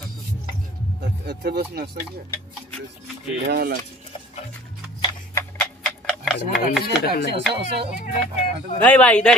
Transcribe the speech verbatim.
ਇੱਥੇ ਬਸ ਨਾ ਸਕਿਆ ਇਹ ਹਾਲ नहीं भाई इधर